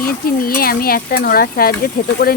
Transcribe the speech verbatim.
নিয়েছি, নিয়ে আমি একটা নোড়ার সাহায্যে থেতো করে